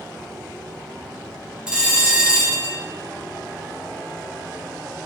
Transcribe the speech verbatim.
(no speech)